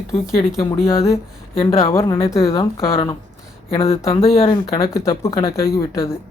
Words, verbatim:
தூக்கி அடிக்க முடியாது என்று அவர் நினைத்ததுதான் காரணம். எனது தந்தையாரின் கணக்கு தப்பு கணக்காகிவிட்டது.